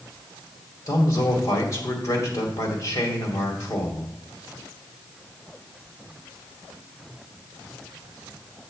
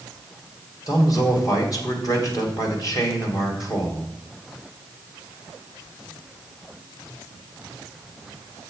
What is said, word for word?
Some zoophytes were dredged up by the chain of our trawl.